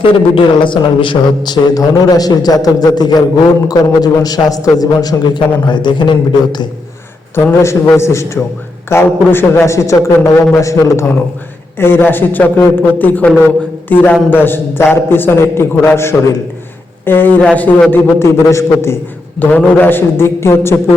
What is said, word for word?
আজকের ভিডিওর আলোচনার বিষয় হচ্ছে ধনু রাশির জাতক জাতিকার গুণ, কর্মজীবন, স্বাস্থ্য, জীবন সঙ্গী কেমন হয় দেখে নিন ভিডিওতে। ধনু রাশির বৈশিষ্ট্য। কালপুরুষের রাশি চক্রের নবম রাশি হলো ধনু। এই রাশি চক্রের প্রতীক হলো তীরান্দাজ, যার পিছনে একটি ঘোড়ার শরীর। এই রাশির অধিপতি বৃহস্পতি। ধনু রাশির দিকটি হচ্ছে